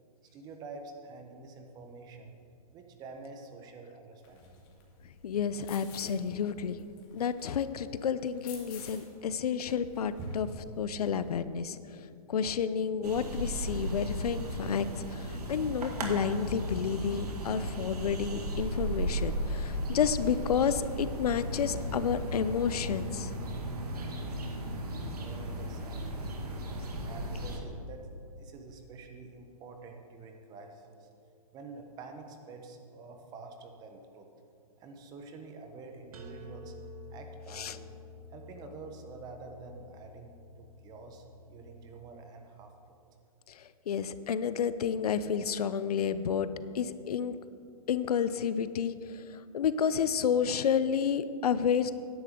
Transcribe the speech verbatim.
stereotypes, and misinformation, which damage social understanding. Yes, absolutely. That's why critical thinking is an essential part of social awareness. Questioning what we see, verifying facts, and not blindly believing or forwarding information just because it matches our emotions. Exactly. And that, that this is especially important during crisis when panic spreads uh, faster than truth, and socially aware individuals act calmly, helping others uh, rather than adding to chaos during rumor and half truth. Yes, another thing I feel strongly about is inc- inclusivity because a socially aware